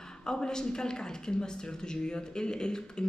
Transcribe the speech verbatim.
او بلاش نكلكع الكلمه استراتيجيات